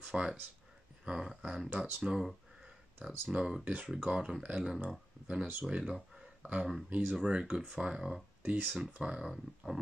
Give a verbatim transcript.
fights, you know, and that's no that's no disregard on Elena Venezuela. Um, he's a very good fighter, decent fighter. I'm